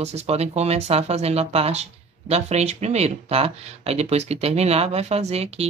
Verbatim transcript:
Vocês podem começar fazendo a parte da frente primeiro, tá? Aí depois que terminar, vai fazer aqui